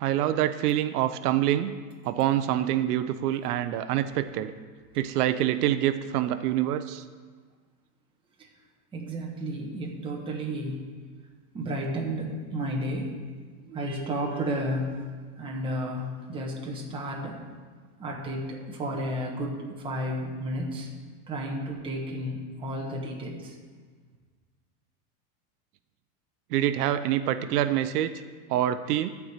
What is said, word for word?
I love that feeling of stumbling upon something beautiful and uh, unexpected. It's like a little gift from the universe. Did it have any particular message or theme?